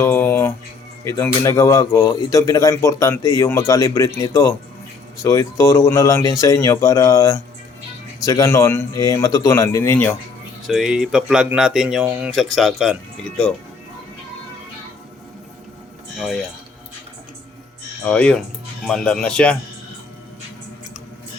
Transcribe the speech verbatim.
So, itong ginagawa ko, ito ang pinaka-importante, yung mag-calibrate nito. So, ituturo ko na lang din sa inyo para sa ganon, eh, matutunan din ninyo. So, ipa-plug natin yung saksakan. Ito. O, oh, yan. O, yun. Kumandar na siya.